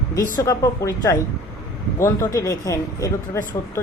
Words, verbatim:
বিশ্বকাব্য পরিচয় গ্রন্থটি লেখেন এর উত্তরে সত্য